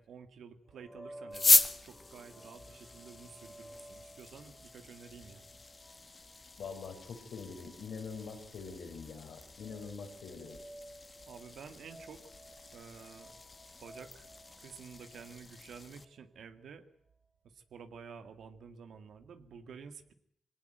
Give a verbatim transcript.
on kiloluk plate alırsan eve çok gayet rahat bir şekilde bunu sürdürürsün. İstiyorsan birkaç önereyim ya. Vallahi çok sevinirim. İnanılmaz sevinirim ya. İnanılmaz sevinirim. Abi ben en çok ee, bacak kısmında kendimi güçlendirmek için evde spora bayağı abandığım zamanlarda Bulgarian Split